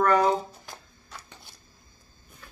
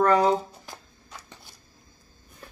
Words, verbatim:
row.